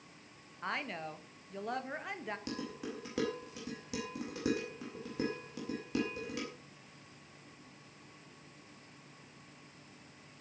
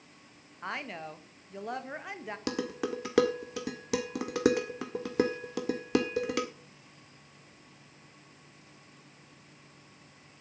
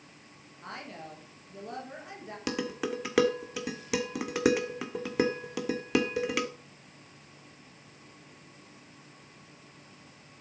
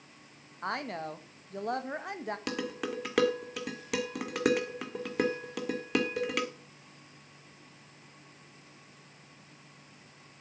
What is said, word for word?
I know. You love her undoubtedly.